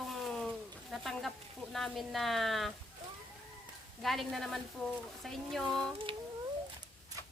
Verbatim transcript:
natanggap po namin na galing na naman po sa inyo.